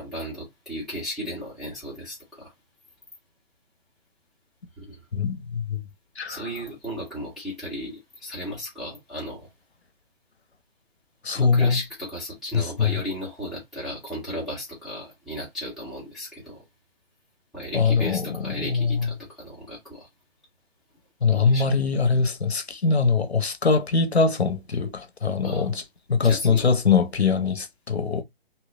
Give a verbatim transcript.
バンドっていう形式での演奏ですとか、うんうん、そういう音楽も聴いたりされますか？あのクラシックとかそっちのバイオリンの方だったらコントラバスとかになっちゃうと思うんですけど、まあ、エレキベースとかエレキギターとかの音楽はあのあんまりあれですね、好きなのはオスカー・ピーターソンっていう方、あの昔のジャズのピアニスト